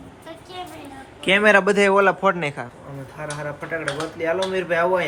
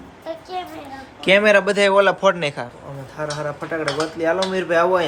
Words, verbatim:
Camera બધા ઓલા ફોડ નાખ્યા. અમે થારા હારા ફટાકડા ગોતલી. હાલો મીરભાઈ આવો.